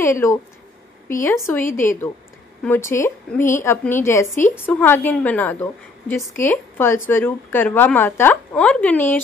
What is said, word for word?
ले लो, पिया सुई दे दो, मुझे भी अपनी जैसी सुहागिन बना दो, जिसके फलस्वरूप करवा माता और गणेश